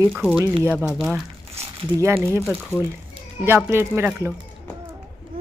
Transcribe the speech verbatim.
ये खोल लिया बाबा, दिया नहीं पर खोल। जा प्लेट में रख लो।